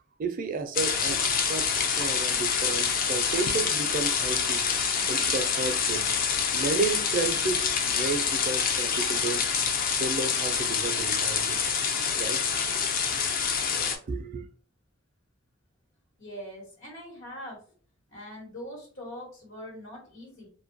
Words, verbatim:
If we accept, accept uh, difference, conversations become healthy instead of hurtful. Many friendships break because uh, people don't, don't know how to disagree kindly, right? Yes, and I have. And those talks were not easy.